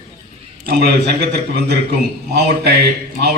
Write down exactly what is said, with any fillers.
நம்மளது சங்கத்திற்கு வந்திருக்கும் மாவட்ட மாவட்ட